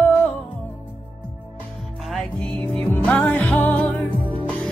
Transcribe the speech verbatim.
I give you my heart.